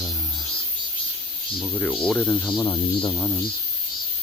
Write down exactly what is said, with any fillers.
뭐 그리 오래된 삶은 아닙니다만은